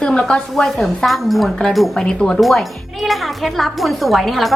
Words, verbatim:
ซึมแล้วก็ช่วยเสริมสร้างมวลกระดูกไปในตัวด้วยนี่แหละค่ะเคล็ดลับหุ่นสวยนะคะแล้วก็